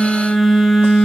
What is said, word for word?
(no speech)